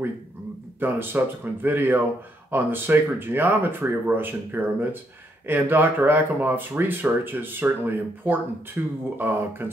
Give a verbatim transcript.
We've done a subsequent video on the sacred geometry of Russian pyramids, and Doctor Akimov's research is certainly important to uh, consider.